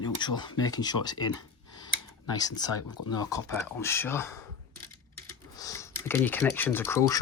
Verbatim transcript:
neutral, making sure it's in nice and tight. We've got no copper on show. Again, your connections are crucial.